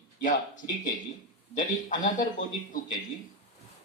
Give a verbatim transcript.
Yeah, three kilograms. There is another body two kilograms.